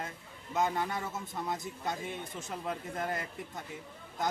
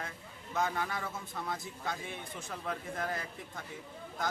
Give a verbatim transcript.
বা নানা রকম সামাজিক কাজে সোশ্যাল ওয়ার্কে যারা অ্যাক্টিভ থাকে